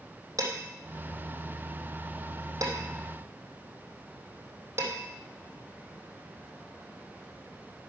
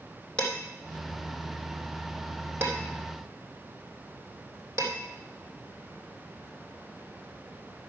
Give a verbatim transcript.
(no speech)